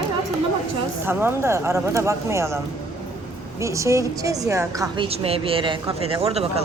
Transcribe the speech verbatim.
Ya tadına bakacağız. Tamam da arabada bakmayalım. Bir şeye gideceğiz ya, kahve içmeye bir yere, kafede, orada bakalım.